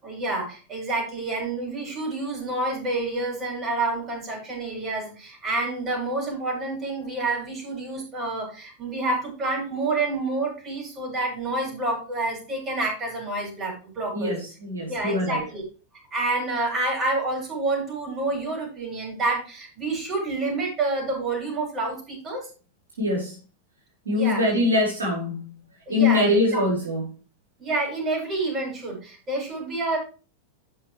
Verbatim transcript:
Yeah, exactly. And we should use noise barriers and around construction areas. And the most important thing we have, we should use, uh, we have to plant more and more trees so that noise block, as they can act as a noise black blockers. Yes, yes, Yeah, you are right. exactly. And uh, I, I also want to know your opinion that we should limit uh, the volume of loudspeakers. Yes, use Yeah, very less sound in yeah, marriage exactly. also. Yeah, in every event should there should be a